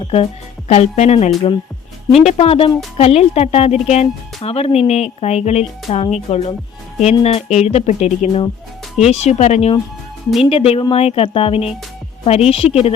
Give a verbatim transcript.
കൽപ്പന നൽകും. നിന്റെ പാദം കല്ലിൽ തട്ടാതിരിക്കാൻ അവർ നിന്നെ കൈകളിൽ താങ്ങിക്കൊള്ളും എന്ന് എഴുതപ്പെട്ടിരിക്കുന്നു. യേശു പറഞ്ഞു, നിന്റെ ദൈവമായ കർത്താവിനെ പരീക്ഷിക്കരുത്